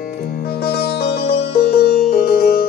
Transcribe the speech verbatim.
(no speech)